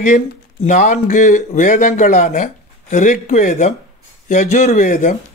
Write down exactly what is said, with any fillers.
நான்கு வேதங்களான ரிக்வேதம், யஜுர்வேதம்,